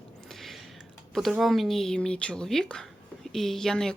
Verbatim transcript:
Подарував мені її мій чоловік, і я